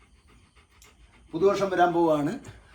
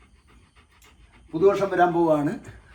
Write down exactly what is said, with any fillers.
പുതുവർഷം വരാൻ പോവുകയാണ്.